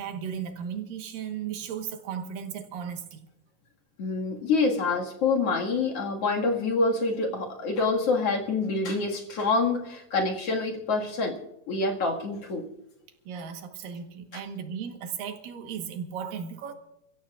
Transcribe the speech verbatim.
Back during the communication, which shows the confidence and honesty. Mm, yes, as for my uh, point of view, also it uh, it also help in building a strong connection with person we are talking to. Yes, absolutely. And being assertive is important because